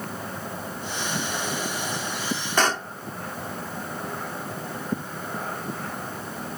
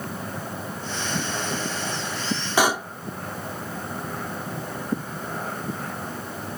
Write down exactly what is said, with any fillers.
(no speech)